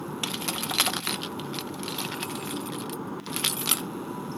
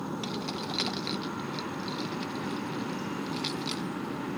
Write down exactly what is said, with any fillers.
(no speech)